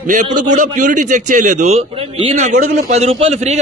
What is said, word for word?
మేము ఎప్పుడు కూడా ప్యూరిటీ చెక్ చేయలేదు. ఈ నా గొడుగులు పది రూపాయలు ఫ్రీగా